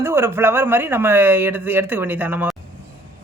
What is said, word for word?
வந்து ஒரு ஃப்ளவர் மாதிரி நம்ம எடுத்து எடுத்துக்க வேண்டியதான் நம்ம